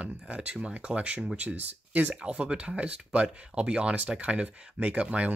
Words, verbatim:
uh, to my collection, which is is alphabetized, but I'll be honest, I kind of make up my own